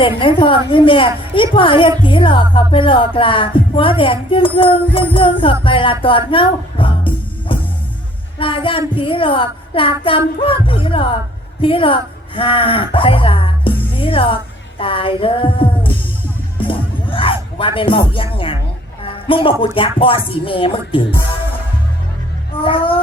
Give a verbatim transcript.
เต็มในท้องนี่แม่อีพ่อเฮ็ดผีหลอกเขาไปหลอกลาหัวแดงจึ้งจึ้งจึ้งจึ้งเขาไปละตอนเน่าลาย่านผีหลอกลากรรมพวกผีหลอกผีหลอกหาไปลาผีหลอกตายเลยว่าเป็นเมาเยี่ยงหยังมึงบอกกูยักพ่อสีแม่มึงจืด